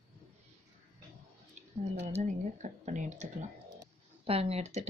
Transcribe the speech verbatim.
அதில் வந்து நீங்கள் கட் பண்ணி எடுத்துக்கலாம். பாருங்கள், எடுத்துட்டு